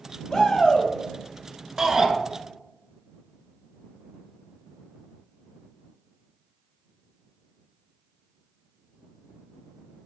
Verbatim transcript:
(no speech)